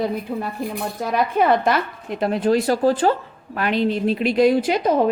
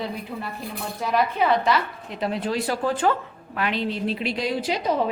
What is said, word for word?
મીઠું નાખીને મરચાં રાખ્યા હતા એ તમે જોઈ શકો છો. પાણી નીકળી ગયું છે. તો હવે